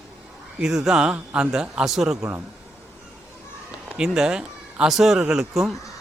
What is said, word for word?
இதுதான் அந்த அசுர குணம். இந்த அசுரர்களுக்கும்